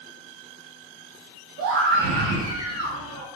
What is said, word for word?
(no speech)